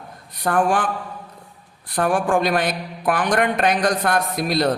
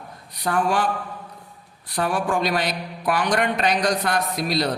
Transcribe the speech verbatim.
सहावा सहावा प्रॉब्लेम आहे, कॉन्ग्रुएंट ट्रायंगल्स आर सिमिलर.